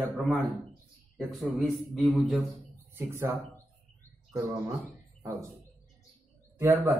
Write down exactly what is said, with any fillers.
પ્રમાણે એકસો વીસ બી મુજબ શિક્ષા કરવામાં આવશે. ત્યારબાદ